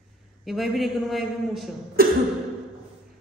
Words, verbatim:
E vai vir aí que não vai haver motion.